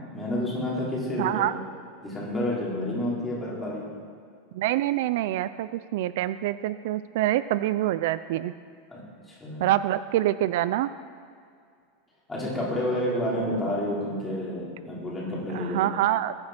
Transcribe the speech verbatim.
मैंने तो सुना था कि हाँ सिर्फ हाँ। दिसंबर और जनवरी में होती है बर्फबारी। नहीं नहीं नहीं नहीं, ऐसा कुछ नहीं है, टेम्परेचर के उस पर है, कभी भी हो जाती है। अच्छा। पर आप रख के लेके जाना। अच्छा, कपड़े वगैरह के बारे में बता रही हो तुम के वुलन कपड़े ले हाँ जाऊँ। हाँ।